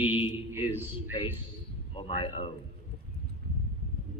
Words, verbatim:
be his pace or my own.